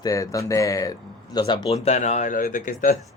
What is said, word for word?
donde los apuntan, ¿no? Lo que estás